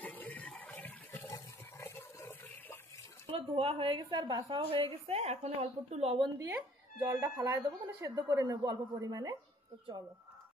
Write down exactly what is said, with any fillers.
ধোয়া হয়ে গেছে আর বাসাও হয়ে গেছে। এখন অল্প একটু লবণ দিয়ে জলটা ফালাই দেবো, তাহলে সেদ্ধ করে নেবো অল্প পরিমাণে। তো চলো।